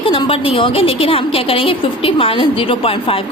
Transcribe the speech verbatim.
number नहीं होगा, लेकिन हम क्या करेंगे fifty minus zero point five